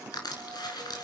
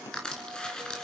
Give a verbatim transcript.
(no speech)